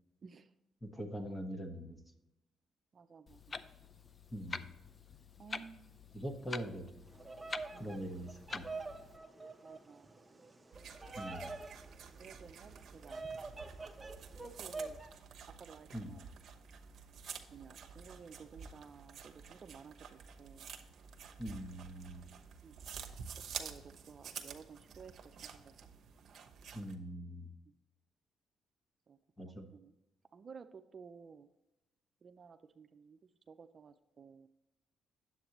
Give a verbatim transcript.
불가능한 일은 아니지. 맞아, 맞아. 음. 어, 무섭다, 그래도. 그런 일이 있을까. 맞아. 음. 그래도 옛날에 스트레스를 아까도 말했잖아. 음. 그냥 중국인 노동자들도 점점 많아지고 있고, 음. 음, 국가 외국과 여러 번 시도했고 중국에서. 음. 그래서 맞아. 안 그래도 또 우리나라도 점점 인구수 적어져가지고